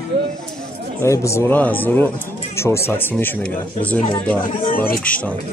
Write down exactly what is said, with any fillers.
Ey buzura, zuru çosaks niş mega. Buzur moda, barı kıştan.